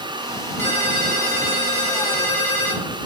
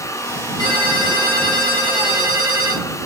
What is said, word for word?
(no speech)